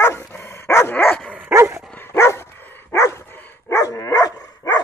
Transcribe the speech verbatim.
(no speech)